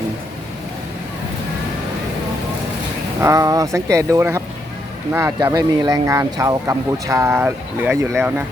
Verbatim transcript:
สังเกตดูนะครับน่าจะไม่มีแรงงานชาวกัมพูชาเหลืออยู่แล้วนะ